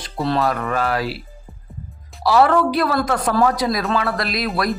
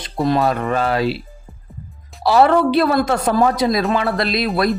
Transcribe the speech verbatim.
ಕುಮಾರ್ ರಾಯ್. ಆರೋಗ್ಯವಂತ ಸಮಾಜ ನಿರ್ಮಾಣದಲ್ಲಿ ವೈದ್ಯ